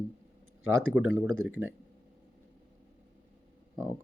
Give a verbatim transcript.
రాతి గుడ్డలు కూడా దొరికినాయి.